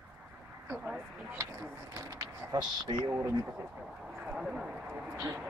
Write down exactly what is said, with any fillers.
Fast twee oren niet.